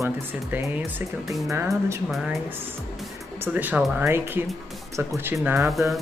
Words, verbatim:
com antecedência, que não tem nada demais. Não precisa deixar like, não precisa curtir nada.